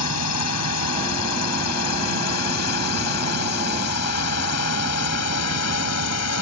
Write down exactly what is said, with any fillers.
(no speech)